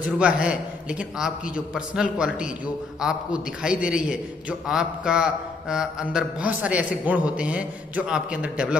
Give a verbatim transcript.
तजुर्बा है, लेकिन आपकी जो पर्सनल क्वालिटी जो आपको दिखाई दे रही है, जो आपका अंदर बहुत सारे ऐसे गुण होते हैं जो आपके अंदर डेवलप